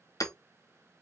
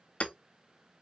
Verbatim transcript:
(no speech)